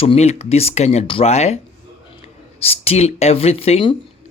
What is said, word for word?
to milk this Kenya dry, steal everything,